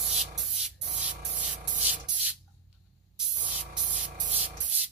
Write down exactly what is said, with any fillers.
(no speech)